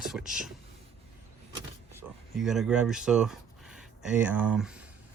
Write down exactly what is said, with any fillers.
switch. So you gotta grab yourself a um